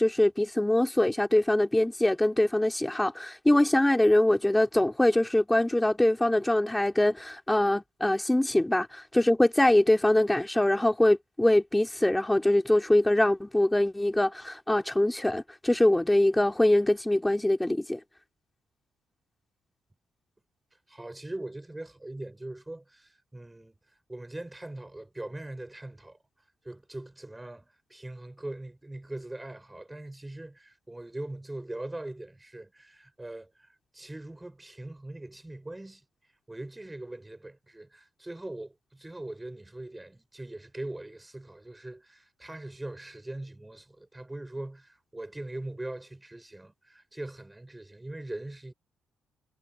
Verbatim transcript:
就是彼此摸索一下对方的边界跟对方的喜好，因为相爱的人，我觉得总会就是关注到对方的状态跟呃呃心情吧，就是会在意对方的感受，然后会为彼此，然后就是做出一个让步跟一个呃成全，这是我对一个婚姻跟亲密关系的一个理解。好，其实我觉得特别好一点就是说，嗯，我们今天探讨了，表面上在探讨，就就怎么样平衡各那那各自的爱好，但是其实我觉得我们最后聊到一点是，呃，其实如何平衡这个亲密关系，我觉得这是一个问题的本质。最后我最后我觉得你说一点，就也是给我的一个思考，就是它是需要时间去摸索的，它不是说我定了一个目标去执行，这个很难执行，因为人是一